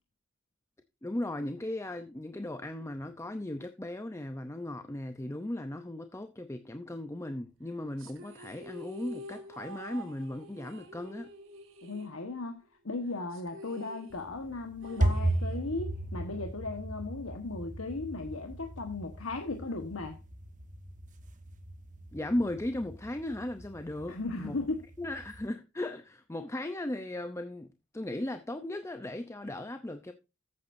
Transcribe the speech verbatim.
Đúng rồi, những cái, a, những cái đồ ăn mà nó có nhiều chất béo nè và nó ngọt nè thì đúng là nó hông có tốt cho việc giảm cân của mình, nhưng mà mình cũng có thể ăn uống một cách thoải mái mà mình vẫn giảm được cân á. Ôi, vậy á hả? Bây giờ là tôi đang cỡ năm mươi ba ký, mà bây giờ tôi đang, ơ, muốn giảm mười ký, mà giảm chắc trong một tháng thì có được hông bà? Giảm mười ký trong một tháng á hả? Làm sao mà được, một tháng á một tháng á thì, ờ, mình tôi nghĩ là tốt nhất á để cho đỡ áp lực cho